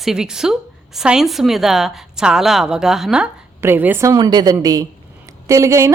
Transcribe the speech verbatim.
Civics, science మీద చాలా అవగాహన, ప్రవేశం ఉండేదండి. తెలుగైనా